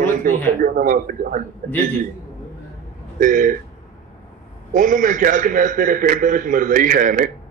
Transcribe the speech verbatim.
ਜੀ ਜੀ ਤੇ ਉਹਨੂੰ ਮੈਂ ਕਿਹਾ ਕਿ ਮੈਂ ਤੇਰੇ ਪਿੰਡ ਦੇ ਵਿੱਚ ਮਰਦਈ ਹੈ ਨੇ